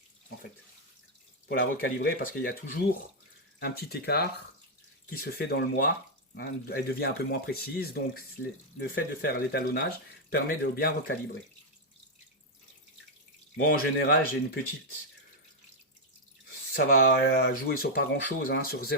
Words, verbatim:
en fait, pour la recalibrer, parce qu'il y a toujours un petit écart qui se fait dans le mois. Hein, elle devient un peu moins précise, donc le fait de faire l'étalonnage permet de bien recalibrer. Bon, en général, j'ai une petite... Ça va jouer sur pas grand chose, hein, sur zéro